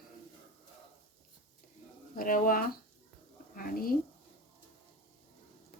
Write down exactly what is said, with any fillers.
रवा आणि